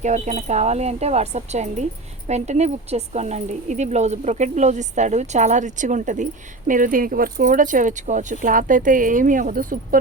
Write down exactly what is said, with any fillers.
ఎవరికైనా కావాలి అంటే వాట్సాప్ చేయండి, వెంటనే బుక్ చేసుకోండి. ఇది బ్లౌజ్, బ్రొకెట్ బ్లౌజ్ ఇస్తాడు, చాలా రిచ్గా ఉంటుంది. మీరు దీనికి వర్క్ కూడా చేయించుకోవచ్చు. క్లాత్ అయితే ఏమీ అవ్వదు, సూపర్